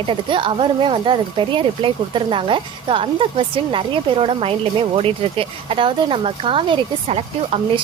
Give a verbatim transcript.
கேட்டதுக்கு அவருமே வந்து அதுக்கு பெரிய ரிப்ளை கொடுத்துருந்தாங்க. ஸோ அந்த கொஸ்டின் நிறைய பேரோட மைண்ட்லையுமே ஓடிட்டு இருக்கு. அதாவது நம்ம காவேரிக்கு செலக்டிவ் அம்னிஷியா